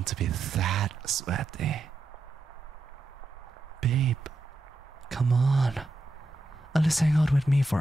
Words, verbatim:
To be that sweaty. Babe, come on. Alis hang out with me for